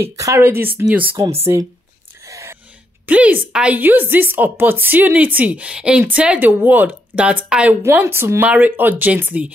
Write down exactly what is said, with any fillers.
carry this news come say, please, I use this opportunity and tell the world that I want to marry urgently.